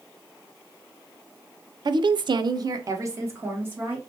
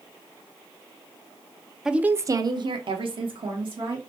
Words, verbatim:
Have you been standing here ever since Corm was ripe?